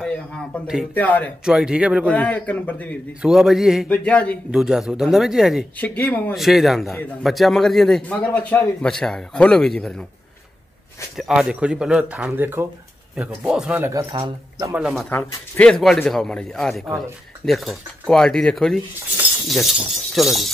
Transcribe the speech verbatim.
हाँ ਤਿਆਰ ਹੈ ਚੁਆਈ ਠੀਕ ਹੈ ਬਿਲਕੁਲ ਜੀ ਇੱਕ ਨੰਬਰ ਦੀ ਵੀਰ ਜੀ ਸੂਆ ਬਾਈ ਜੀ ਇਹ ਦੂਜਾ ਜੀ ਦੂਜਾ ਸੂ ਦੰਦਾਂ ਵਿੱਚ ਹੈ ਜੀ ਛਿੱਗੀ ਮੂੰਹ ਛੇ ਦੰਦ ਦਾ ਬੱਚਾ ਮਗਰ ਜੀ ਇਹਦੇ ਮਗਰ ਬੱਚਾ ਵੀ ਬੱਚਾ ਆ ਗਿਆ ਖੋਲੋ ਵੀ ਜੀ ਫਿਰ ਨੂੰ ਤੇ ਆ ਦੇਖੋ ਜੀ ਪਹਿਲਾਂ ਥਣ ਦੇਖੋ ਦੇਖੋ ਬਹੁਤ ਸੋਹਣਾ ਲੱਗਾ ਥਣ ਲੰਮਾ ਲੰਮਾ ਥਣ ਫੇਸ ਕੁਆਲਿਟੀ ਦਿਖਾਓ ਮਾੜੀ ਜੀ ਆ ਦੇਖੋ ਦੇਖੋ ਕੁਆਲਿਟੀ ਦੇਖੋ ਜੀ ਦੇਖੋ ਚਲੋ ਜੀ